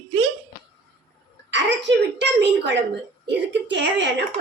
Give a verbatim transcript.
அரைச்சி விட்ட மீன் குழம்பு. இதுக்கு தேவையான